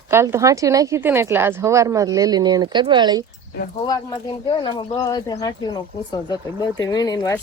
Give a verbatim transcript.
કાલ તો હાંઠી નાખી હતી ને એટલે આજ સવારમાં જ લઈ લઈને એને કરવા લઈ અને સવારમાં થઈને કહેવાય ને આમાં બધે હાંઠીનો કૂસો જતો બધે વીણીને વાસ